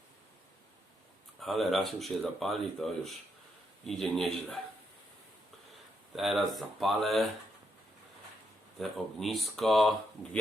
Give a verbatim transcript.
Ale raz już się zapali, to już idzie nieźle. Teraz zapalę te ognisko.